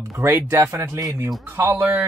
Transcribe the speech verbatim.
Great, definitely new color.